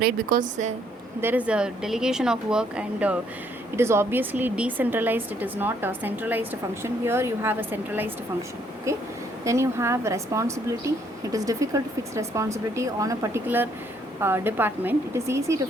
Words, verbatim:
right? Because uh, there is a delegation of work, and uh, it is obviously decentralized. It is not a centralized function. Here you have a centralized function. Okay, then you have responsibility. It is difficult to fix responsibility on a particular uh, department. It is easy to